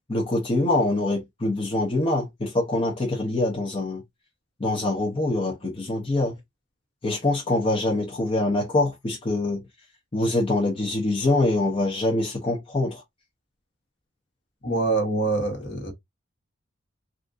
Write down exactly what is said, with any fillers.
Le côté humain, on n'aurait plus besoin d'humain. Une fois qu'on intègre l'I A dans un, dans un robot, il y aura plus besoin d'I A. Et je pense qu'on va jamais trouver un accord puisque vous êtes dans la désillusion et on va jamais se comprendre. Moi, moi, euh,